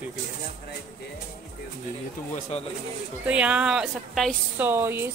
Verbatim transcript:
ये तो वो ऐसा लग रहा है। तो यहाँ सत्ताईस सौ ये